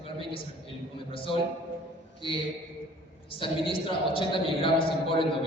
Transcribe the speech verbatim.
que es el omeprazol, que se administra ochenta miligramos en polvo en